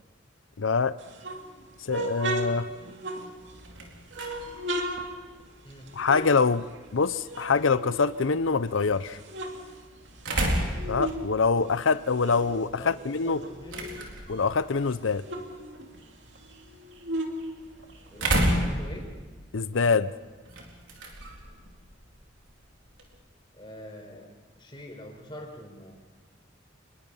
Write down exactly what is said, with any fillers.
لا س... آه، حاجة لو بص حاجة لو كسرت منه ما بيتغيرش. ها ولو اخدت ولو اخدت منه ولو اخدت منه ازداد. ازداد. آه شيء لو كسرته